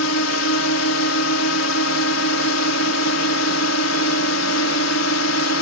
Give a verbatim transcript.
(no speech)